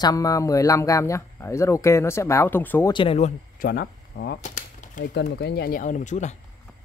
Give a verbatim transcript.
một trăm mười lăm gam nhá. Đấy, rất ok, nó sẽ báo thông số trên này luôn, chuẩn lắm. Đó. Đây cân một cái nhẹ nhẹ hơn một chút này.